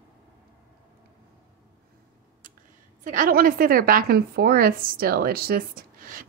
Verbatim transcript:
It's like, I don't want to say they're back and forth still. It's just,